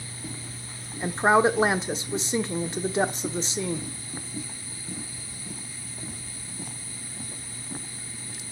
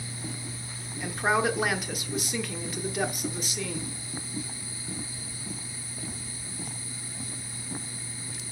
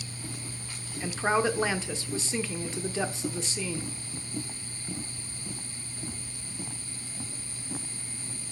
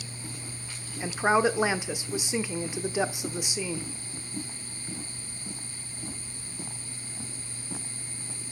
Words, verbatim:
and proud Atlantis was sinking into the depths of the sea.